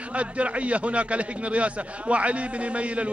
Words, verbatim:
الدرعية هناك لحقن الرئاسة وعلي بن ميل